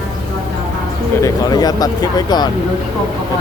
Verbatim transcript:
เดี๋ยวเด็กขออนุญาตตัดคลิปไว้ก่อน